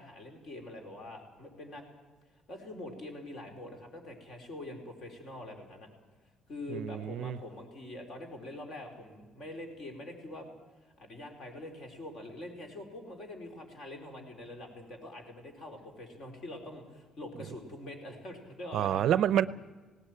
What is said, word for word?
หาเล่นเกมอะไรแบบว่ามันเป็นนักก็คือโหมดเกมมันมีหลายโหมดนะครับตั้งแต่ casual ยัน professional อะไรแบบนั้นนะคือแบบผมมาผมบางทีตอนที่ผมเล่นรอบแรกผมไม่เล่นเกมไม่ได้คิดว่าอาจจะยากไปก็เล่น casual ก่อนเล่น casual ปุ๊บมันก็จะมีความชาเลนจ์ของมันอยู่ในระดับหนึ่งแต่ก็อาจจะไม่ได้เท่ากับ professional ที่เราต้องหลบกระสุนทุกเม็ดอะไรแบบนั้นอ๋อแล้วมันมัน